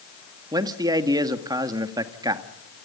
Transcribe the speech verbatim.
Whence the ideas of cause and effect ka.